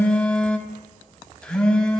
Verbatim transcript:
(no speech)